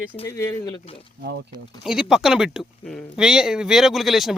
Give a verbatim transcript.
ఇది పక్కన పెట్టు వేరే గుళికలు వేసిన